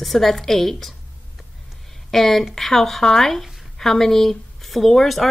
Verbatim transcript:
So that's eight. And how high? How many floors are